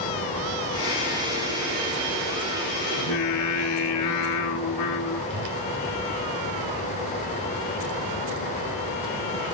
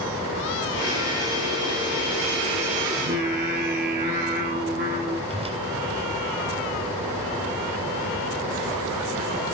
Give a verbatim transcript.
(no speech)